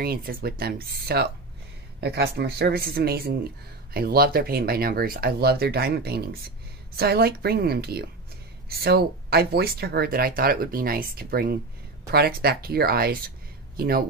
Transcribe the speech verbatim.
experiences with them. So their customer service is amazing. I love their paint by numbers. I love their diamond paintings. So I like bringing them to you. So I voiced to her that I thought it would be nice to bring products back to your eyes. You know,